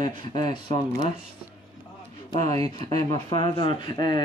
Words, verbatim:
uh, uh, son left. I, uh, my father uh,